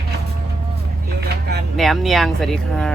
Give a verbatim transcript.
แหนมเนียงสวัสดีค่ะ